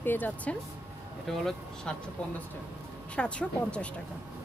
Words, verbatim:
পেয়ে যাচ্ছেন। এটা হলো সাতশো পঞ্চাশ টাকা। সাতশো পঞ্চাশ টাকা।